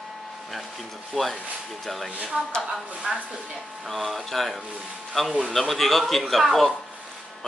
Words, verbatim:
นะกินกับกล้วยกินกับอะไรเงี้ยชอบกับองุ่นมากสุดเนี่ยอ๋อใช่องุ่นองุ่นแล้วบางทีก็กินกับพวก